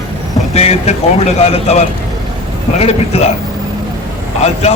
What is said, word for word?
പ്രത്യേകിച്ച് കോവിഡ് കാലത്ത് അവർ പ്രകടിപ്പിച്ചതാണ്. ആ